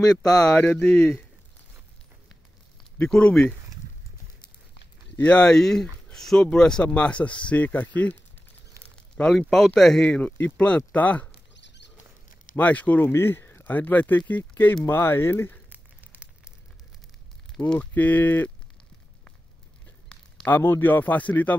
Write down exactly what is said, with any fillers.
Aumentar a área de, de curumim. E aí sobrou essa massa seca aqui para limpar o terreno e plantar mais curumim. A gente vai ter que queimar ele, porque a mão de obra facilita